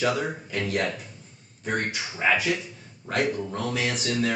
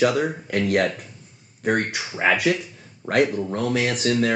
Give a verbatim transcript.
other and yet very tragic, right? Little romance in there.